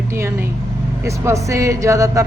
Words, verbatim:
ਨਹੀਂ। ਇਸ ਪਾਸੇ ਜ਼ਿਆਦਾਤਰ